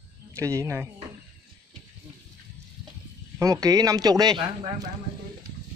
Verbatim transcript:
Cái gì này? Một ký năm chục đi. Bán, bán, bán, bán.